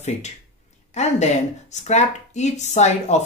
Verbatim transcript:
feet, and then scraped each side of